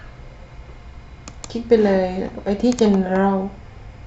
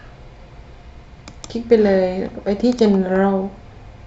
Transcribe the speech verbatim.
คลิกไปเลยไปที่ general